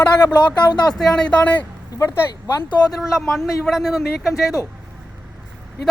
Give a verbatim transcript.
ആകെ ബ്ലോക്ക് ആവുന്ന അവസ്ഥയാണ്. ഇതാണ് ഇവിടുത്തെ വൻതോതിലുള്ള മണ്ണ് ഇവിടെ നിന്ന് നീക്കം ചെയ്തു.